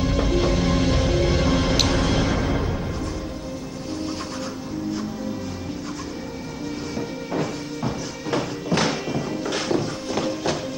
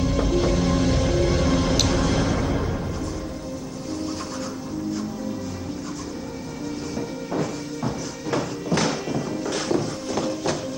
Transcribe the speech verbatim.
(no speech)